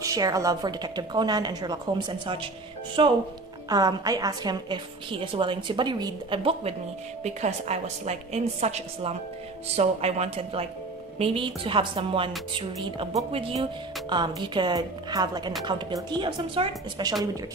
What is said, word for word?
share a love for Detective Conan and Sherlock Holmes and such. So um, I asked him if he is willing to buddy read a book with me, because I was like in such a slump. So I wanted like maybe to have someone to read a book with you. Um, you could have like an accountability of some sort, especially with your